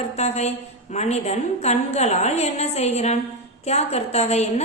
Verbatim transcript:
करता है? மனிதன் கண்களால் என்ன செய்கிறான்? क्या करता है? என்ன